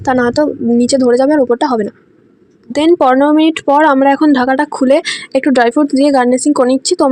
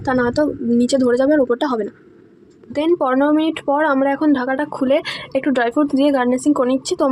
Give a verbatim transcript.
তা না তো নিচে ধরে যাবে আর ওপরটা হবে না। দেন পনেরো মিনিট পর আমরা এখন ঢাকাটা খুলে একটু ড্রাই ফ্রুট দিয়ে গার্নিশিং করে নিচ্ছি। তো